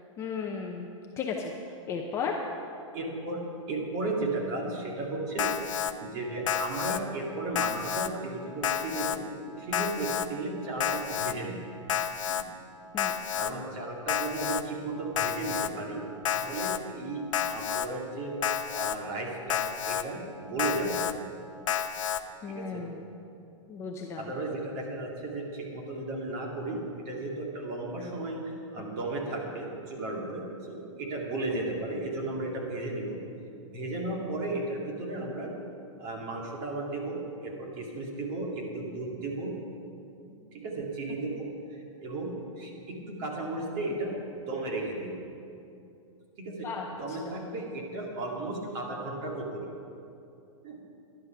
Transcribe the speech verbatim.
হুম ঠিক আছে, এরপর এরপর এরপরে যেটা কাজ সেটা হচ্ছে যে আমরা এরপরে মাংসটা তেল থেকে উঠিয়ে সেই তেলে চালটা ভেজে নেব। কারণ চালটা যদি আমরা ঠিক মতো ভেজে নিতে পারি তাহলে এই আমাদের যে রাইসটা এটা গলে যাবে। ঠিক আছে, বুঝলাম। আদারওয়াইজ এটা দেখা যাচ্ছে যে ঠিক মতো যদি আমি না করি, এটা যেহেতু একটা লম্বা সময় দমে থাকবে চুলার উপরে, এটা গলে যেতে পারে। এই জন্য আমরা এটা ভেজে নেব। ভেজে নেওয়ার পরে এটার ভিতরে আমরা মাংসটা আবার দেবো, এরপর কিশমিশ দেবো, একটু দুধ দেবো, ঠিক আছে, চিনি দেবো এবং একটু কাঁচামরিচ দিয়ে এটা দমে রেখে দেবো। ঠিক আছে, দমে থাকবে এটা অলমোস্ট আধা ঘন্টার উপরে।